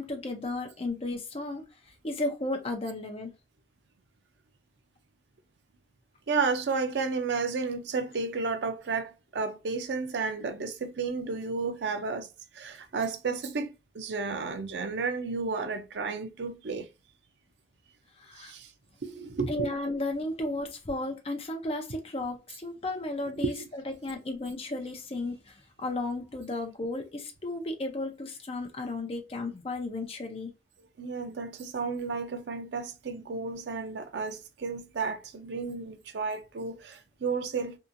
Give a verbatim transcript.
together into a song is a whole other level. Yeah, so I can imagine it's a take a lot of prac- uh, patience and uh, discipline. Do you have a, s- a specific gen- genre you are uh, trying to play? Yeah, I'm learning towards folk and some classic rock, simple melodies that I can eventually sing along to. The goal is to be able to strum around a campfire eventually. Yeah, that's a sound like a fantastic goals and uh, skills that bring joy to yourself.